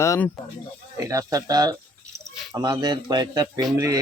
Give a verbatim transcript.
এই রাস্তাটা আমাদের কয়েকটা ফ্যামিলি